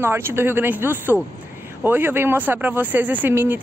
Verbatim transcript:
norte do Rio Grande do Sul. Hoje eu venho mostrar para vocês esse mini